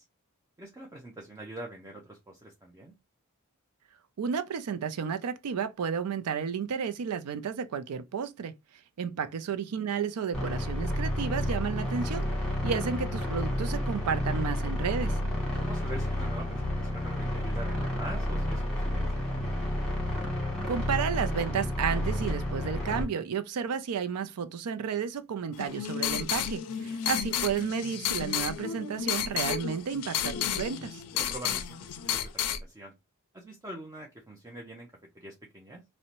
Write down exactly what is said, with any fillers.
¿Crees que la presentación ayuda a vender otros postres también? Una presentación atractiva puede aumentar el interés y las ventas de cualquier postre. Empaques originales o decoraciones creativas llaman la atención y hacen que tus productos se compartan más en redes. ¿Cómo saber si una nueva presentación realmente ayuda a vender más o si es coincidencia? Compara las ventas antes y después del cambio y observa si hay más fotos en redes o comentarios sobre el empaque. Así puedes medir si la nueva presentación realmente impacta tus ventas. Quiero probar distintos estilos de presentación. ¿Has visto alguna que funcione bien en cafeterías pequeñas?